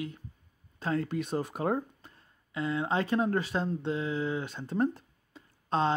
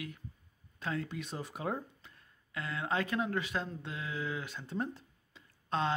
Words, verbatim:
tiny piece of color, and I can understand the sentiment.